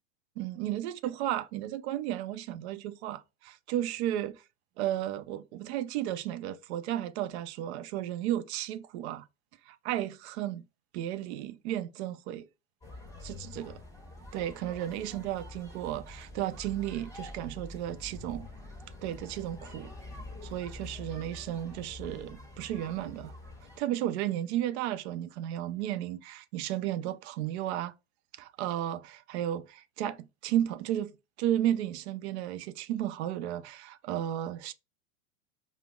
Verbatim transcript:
嗯，你的这句话，你的这观点让我想到一句话，就是，呃，我我不太记得是哪个佛家还是道家说啊，说人有七苦啊，爱恨别离怨憎会，是指这个。对，可能人的一生都要经过，都要经历，就是感受这个七种，对，这七种苦，所以确实人的一生就是不是圆满的。特别是我觉得年纪越大的时候，你可能要面临你身边很多朋友啊，呃，还有家亲朋，就是就是面对你身边的一些亲朋好友的，呃，